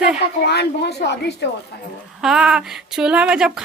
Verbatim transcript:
पकवान बहुत स्वादिष्ट होता है। हाँ, चूल्हा में जब